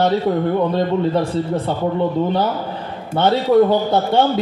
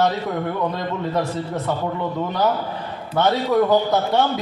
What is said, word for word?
Nari ko hu honorable leadership ke support lo duna nari ko hok takam